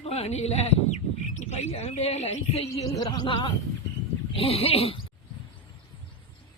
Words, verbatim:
பணியில பையன் வேலை செய்யுறாங்க.